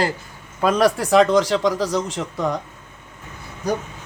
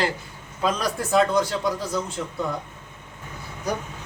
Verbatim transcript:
पन्नास ते साठ वर्षापर्यंत जगू शकतो हा.